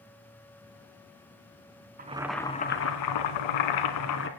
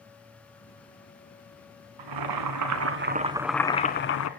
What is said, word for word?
(no speech)